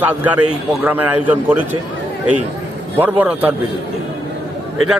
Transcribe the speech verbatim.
আজকের এই প্রোগ্রামের আয়োজন করেছে এই বর্বরতার বিরুদ্ধে। এটা